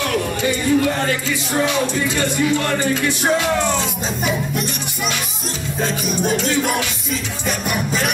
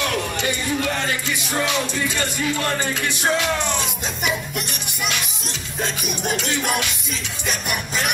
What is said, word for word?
And you gotta get strong because you wanna get strong. That you what we won't see.